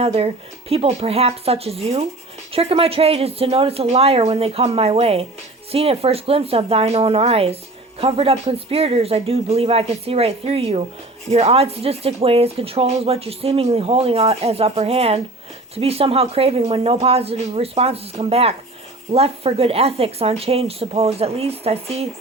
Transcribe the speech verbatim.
other people, perhaps such as you? Trick of my trade is to notice a liar when they come my way, seen at first glimpse of thine own eyes. Covered up conspirators, I do believe I can see right through you. Your odd sadistic ways control is what you're seemingly holding as upper hand, to be somehow craving when no positive responses come back. Left for good ethics unchanged, suppose, at least I see